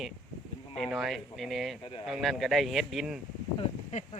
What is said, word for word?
น้อยๆนี่ๆตรงนั้นก็ได้เฮ็ดดิน